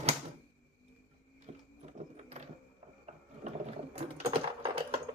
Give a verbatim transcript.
(no speech)